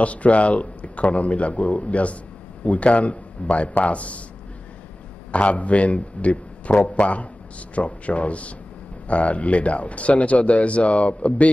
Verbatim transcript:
industrial economy, like we, there's, we can't bypass having the proper structures uh, laid out. Senator, there's a, a big